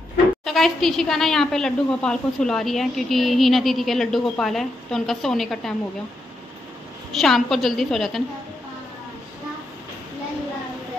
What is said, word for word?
तो गाइस टीशिका ना यहाँ पे लड्डू गोपाल को सुला रही है क्योंकि हीना दीदी के लड्डू गोपाल है तो उनका सोने का टाइम हो गया, शाम को जल्दी सो जाते हैं।